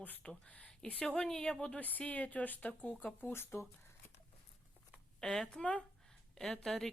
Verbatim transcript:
капусту. І сьогодні я буду сіяти ось таку капусту Етма. Это